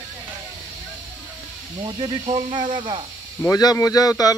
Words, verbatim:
मोजे भी खोलना है दादा। मोजा मोजा उतार